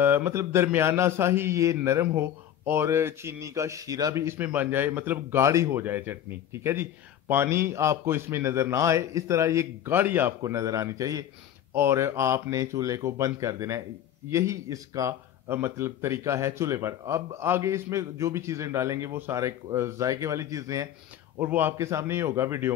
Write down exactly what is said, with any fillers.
आ, मतलब दरमियाना सा ही ये नरम हो और चीनी का शीरा भी इसमें बन जाए, मतलब गाढ़ी हो जाए चटनी। ठीक है जी, पानी आपको इसमें नज़र ना आए, इस तरह ये गाढ़ी आपको नज़र आनी चाहिए और आपने चूल्हे को बंद कर देना है। यही इसका मतलब तरीका है चूल्हे पर। अब आगे इसमें जो भी चीज़ें डालेंगे वो सारे जायके वाली चीज़ें हैं और वो आपके सामने ही होगा वीडियो